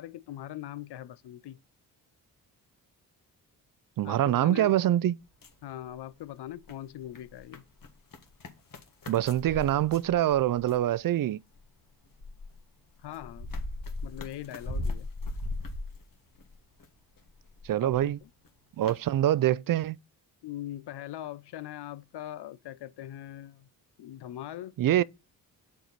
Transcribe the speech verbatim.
कि तुम्हारा नाम क्या है बसंती। तुम्हारा आपको नाम बताना क्या है है। बसंती? हाँ, अब आपको बताना है कौन सी मूवी का है ये। बसंती का नाम पूछ रहा है और मतलब ऐसे ही। हाँ हाँ, मतलब यही डायलॉग ही है। चलो भाई, ऑप्शन दो, देखते हैं। हम्म, पहला ऑप्शन है आपका, क्या कहते हैं, धमाल। ये